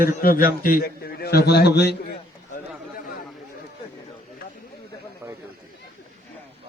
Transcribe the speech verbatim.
প্রোগ্রামটি সফল হবে।